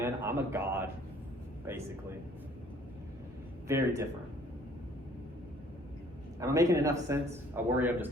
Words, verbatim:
And I'm a god, basically. Very different. Am I making enough sense? I worry I'm just